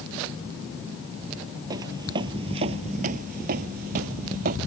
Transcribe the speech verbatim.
(no speech)